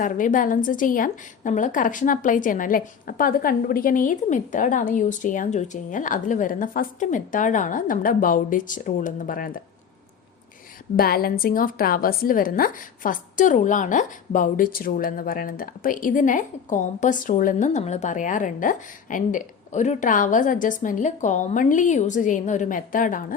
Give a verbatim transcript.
Survey balance ചെയ്യാൻ നമ്മൾ correction apply ചെയ്യണം അല്ലേ. അപ്പോൾ അത് കണ്ടുപിടിക്കാൻ ഏത് മെത്തേഡാണ് യൂസ് ചെയ്യാന്ന് ചോദിച്ചു കഴിഞ്ഞാൽ അതിൽ വരുന്ന ഫസ്റ്റ് മെത്തേഡാണ് നമ്മുടെ ബൗഡിച്ച് റൂൾ എന്ന് പറയുന്നത്. ബാലൻസിങ് ഓഫ് ട്രാവേഴ്സിൽ വരുന്ന ഫസ്റ്റ് റൂളാണ് ബൗഡിച്ച് റൂൾ എന്ന് പറയുന്നത്. അപ്പോൾ ഇതിനെ കോമ്പസ് റൂൾ എന്ന് നമ്മൾ പറയാറുണ്ട്. ആൻഡ് ഒരു ട്രാവേഴ്സ് അഡ്ജസ്റ്റ്മെൻറ്റിൽ കോമൺലി യൂസ് ചെയ്യുന്ന ഒരു മെത്തേഡാണ്